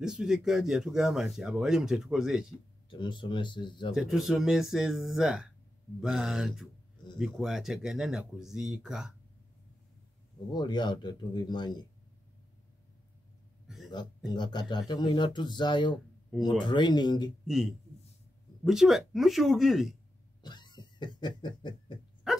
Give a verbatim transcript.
District card yatugamba nti abawalimu tetukoze eki temusomesezza tetusomesezza bantu mm. bikwatagana na kuziika oba oli awo tetubimanyi nga, nga kati ate mulina tuzzaayo mu training bukiba mukyugiri ate